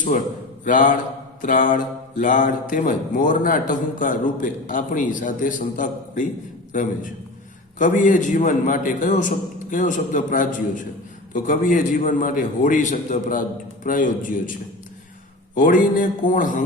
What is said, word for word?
ઈશ્વર રાળ ત્રાળ લાડ તેમજ મોરના ટહુંકાર રૂપે આપણી સાથે સંતાકુકડી રમે છે. કવિએ જીવન માટે કયો શબ્દ કયો શબ્દ પ્રાજ્યો છે? તો કવિએ જીવન માટે હોળી શબ્દ પ્રાયોજ્ય છે. હોળીને કોણ